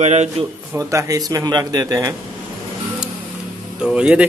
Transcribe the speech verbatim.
वगैरह जो होता है इसमें हम रख देते हैं। तो ये देख